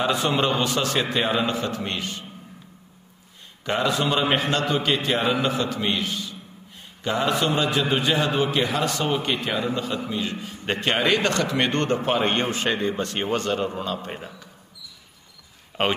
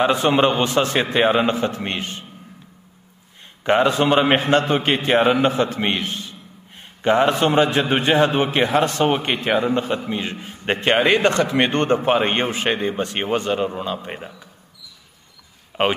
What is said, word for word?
هر څومره غصه سي تیاره نه ختمیږي، که هر څومره محنت وکړي تیاره نه ختمیږي، که هر څومره جدوجهد وکړي هر څه وکړي تیاره نه ختمیږي. د تیارې د ختمېدو دپاره یو شی دی، بس یوه ذره رڼا پیدا کړه.